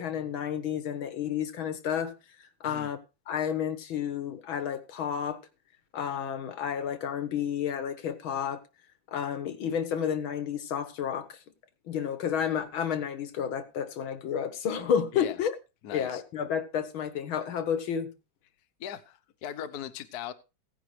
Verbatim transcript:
kinda nineties and the eighties kinda stuff. Mhm. Um, I'm into I like pop, um, I like R&B, I like hip hop, um, even some of the nineties soft rock, you know, 'cause I'm a I'm a nineties girl, that that's when I grew up, so Yeah, yeah, nice. no, that that's my thing. How how about you? Yeah, yeah, I grew up in the two thou